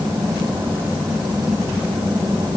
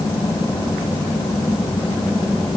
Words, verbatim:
(no speech)